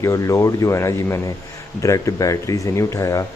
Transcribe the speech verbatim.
और लोड जो है ना जी मैंने डायरेक्ट बैटरी से नहीं उठाया,